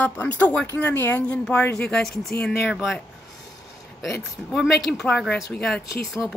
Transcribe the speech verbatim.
up. I'm still working on the engine part, as you guys can see in there, but it's we're making progress. We got a cheese slope